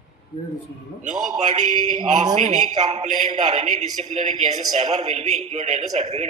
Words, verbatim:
Nobody of any complaint or any disciplinary cases ever will be included in the certificate.